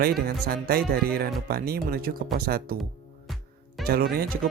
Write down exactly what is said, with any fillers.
Mulai dengan santai dari Ranupani menuju ke pos satu. Jalurnya cukup